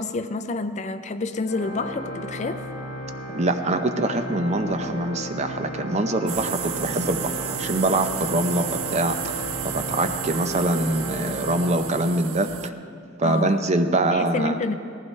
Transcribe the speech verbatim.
مصيف مثلا انت ما بتحبش تنزل البحر كنت بتخاف؟ لا انا كنت بخاف من منظر حمام السباحه، لكن منظر البحر كنت بحب البحر عشان بلعب في الرمله وبتاع، فبتعك مثلا رمله وكلام من ده، فبنزل تحس ان بقى. انت